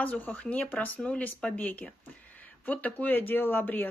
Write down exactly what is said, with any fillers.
пазухах не проснулись побеги. Вот такой я делала обрез.